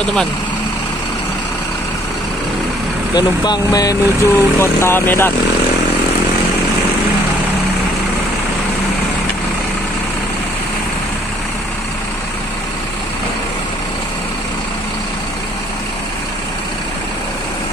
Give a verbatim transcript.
teman, penumpang menuju kota Medan.